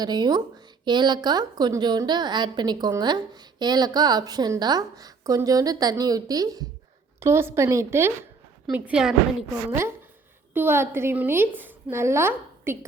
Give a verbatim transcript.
வரையும் ஏலக்காய் கொஞ்சோண்டு ஆட் பண்ணிக்கோங்க. ஏலக்காய் ஆப்ஷன் தான். கொஞ்சோண்டு தண்ணி ஊற்றி க்ளோஸ் பண்ணிவிட்டு மிக்ஸி ஆன் பண்ணிக்கோங்க. டூ ஆர் த்ரீ மினிட்ஸ் நல்லா திக்